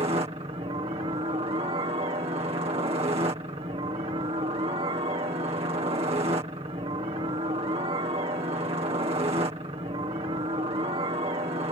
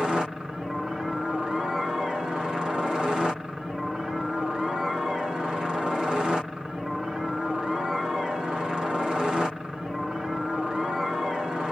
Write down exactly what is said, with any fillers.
(no speech)